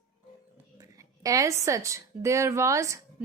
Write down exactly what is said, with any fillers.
As such, there was